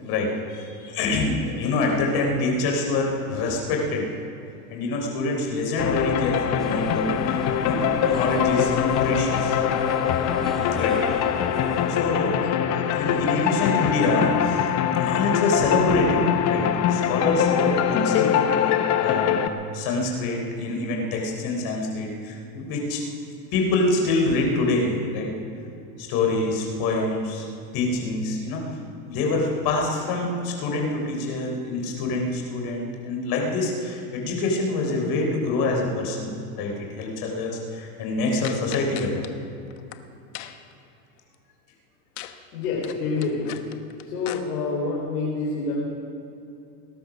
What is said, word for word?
Right. You know, at that time teachers were respected, and you know, students listened very carefully. Knowledge is precious. Right. So, in, in ancient India, knowledge was celebrated. Right? Scholars wrote books in uh, Sanskrit, in even texts in Sanskrit, which people still read today. Right? Stories, poems, teachings. You know. They were passed from student to teacher, and student to student, and like this, education was a way to grow as a person, right? It helps others and makes our society better. Yes, really. So, uh, what makes this even